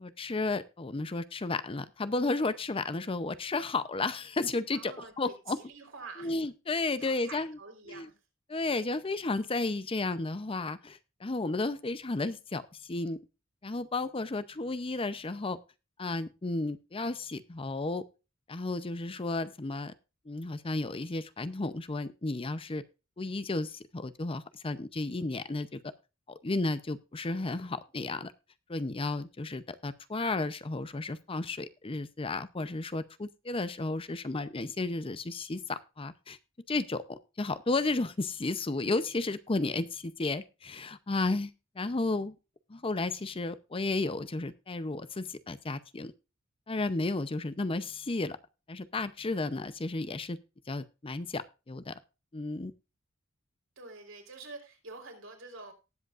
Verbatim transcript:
我吃我们说吃完了，他不能说吃完了，说我吃好了，就这种。哦，对，吉利话，对对，他像彩头一样。对，就非常在意这样的话，然后我们都非常地小心。然后包括说初一的时候，啊，你不要洗头，然后就是说怎么嗯，好像有一些传统说，你要是初一就洗头，就好好像你这一年的这个好运呢，就不是很好那样的。说你要就是等到初二的时候，说是放水的日子啊，或者是说初七的时候是什么人性日子去洗澡啊，就这种，就好多这种习俗，尤其是过年期间。唉，然后后来其实我也有就是带入我自己的家庭，当然没有就是那么细了，但是大致的呢，其实也是比较蛮讲究的，嗯。对对，就是有很多这种